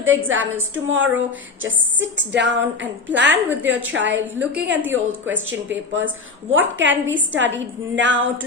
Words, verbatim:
The exam is tomorrow. Just sit down and plan with your child, looking at the old question papers. What can be studied now to